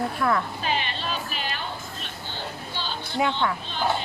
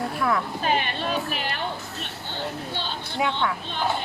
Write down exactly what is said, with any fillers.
ค่ะแต่รอบแล้วเนี่ยค่ะ